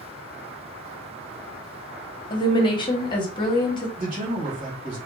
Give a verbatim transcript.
Illumination as brilliant as... The general effect was